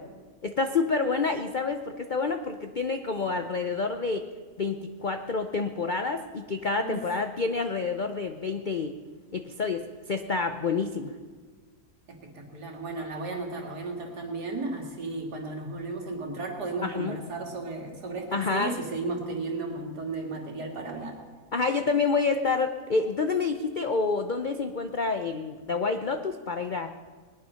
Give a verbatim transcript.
Está súper buena y ¿sabes por qué está buena? Porque tiene como alrededor de veinticuatro temporadas y que cada temporada tiene alrededor de veinte episodios. O sea, está buenísima. Espectacular. Bueno, la voy a anotar, la voy a anotar también, así cuando nos volvemos a encontrar podemos Ajá. conversar sobre, sobre esta serie y seguimos teniendo un montón de material para hablar. Ajá, yo también voy a estar... Eh, ¿Dónde me dijiste o dónde se encuentra el The White Lotus para ir a,